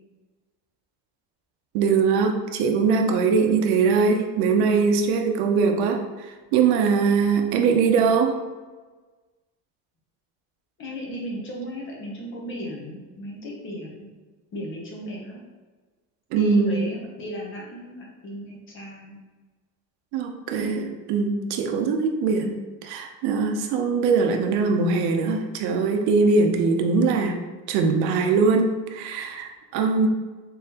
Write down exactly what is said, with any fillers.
Được, chị cũng đang có ý định như thế đây. Mấy hôm nay stress vì công việc quá. Nhưng mà em định đi đâu? Em định đi miền Trung ấy, tại miền Trung có biển, mà em thích biển. Biển miền Trung đẹp lắm. Đi Huế, Ừm, hoặc đi Đà Nẵng, hoặc đi Nha Trang. ok. Ừm, chị cũng rất thích biển. Đó, xong bây giờ lại còn đang là mùa hè nữa. Trời ơi, đi biển thì đúng là chuẩn bài luôn. Ừm,